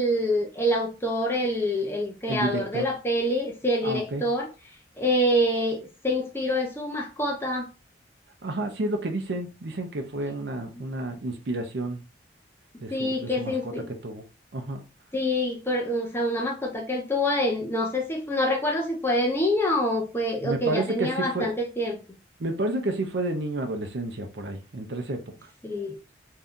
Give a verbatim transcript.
el, el autor, el, el creador el de la peli, sí, el director, ah, okay. eh, se inspiró en su mascota. Ajá, sí es lo que dicen, dicen que fue una, una inspiración de sí, su, de que su mascota que tuvo. Ajá. Sí, pero, o sea, una mascota que él tuvo, de, no sé si, no recuerdo si fue de niño o, fue, o que ya tenía que sí bastante fue, tiempo. Me parece que sí fue de niño a adolescencia, por ahí, entre esa época. Sí.